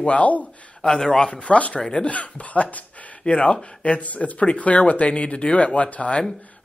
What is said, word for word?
well. Uh, they're often frustrated, but, you know, it's, it's pretty clear what they need to do at what time.